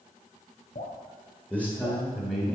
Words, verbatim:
This time the main